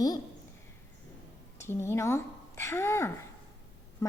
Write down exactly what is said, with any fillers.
นี้ทีนี้เนาะถ้า